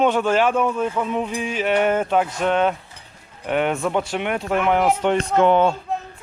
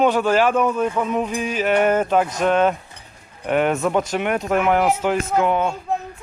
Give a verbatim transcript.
Może dojadą, tutaj pan mówi, e, także e, zobaczymy. Tutaj mają stoisko